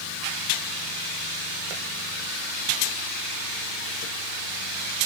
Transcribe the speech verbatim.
(no speech)